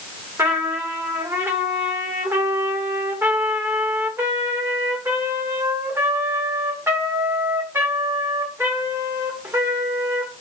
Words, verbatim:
(no speech)